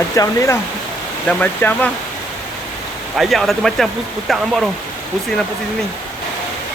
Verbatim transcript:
Macam ni lah. Dah macam lah. Ayak tak macam putak nampak tu. Pusing lah pusing sini.